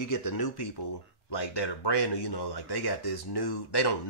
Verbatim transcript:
You get the new people, like, that are brand new, you know, like, they got this new, they don't